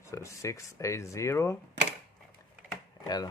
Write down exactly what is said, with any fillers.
So six eighty L